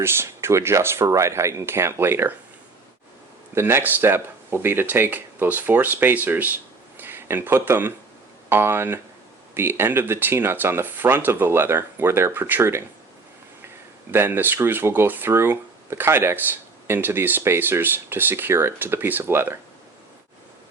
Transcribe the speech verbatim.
to adjust for ride height and camp later. The next step will be to take those four spacers and put them on the end of the T-nuts on the front of the leather where they're protruding. Then the screws will go through the Kydex into these spacers to secure it to the piece of leather.